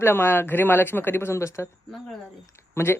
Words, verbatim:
आपल्या मा घरी महालक्ष्मी कधीपासून बसतात? मंगळवारी. म्हणजे